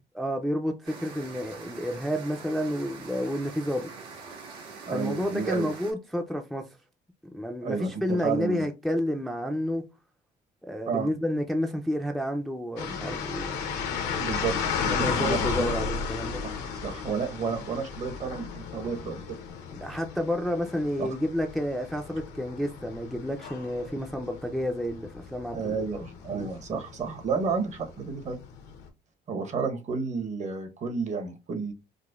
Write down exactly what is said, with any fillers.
اه بيربط فكرة ان الارهاب مثلا وال- وان في ضابط. فالموضوع ايوه ده كان لا. موجود فترة في مصر. ما- ايوه مفيش انت فيلم اجنبي فعلا. هيتكلم عنه. آه، اه بالنسبة ان كان مثلا في ارهابي عنده مش عارف ايه، بالظبط بالظبط نظارة بالظبط. تدور عليه الكلام ده. صح، وانا وانا وانا شخصيا فعلا كنت هموت لو قلت. حتى بره مثلا صح. يجيب لك آه، في عصابة جانجستا، ما يجيبلكش ان في مثلا بلطجية زي اللي في افلام عبده موتة. ايوه ايوه صح صح، لا لا عندك حق في دي فعلا. هو فعلا كل كل يعني كل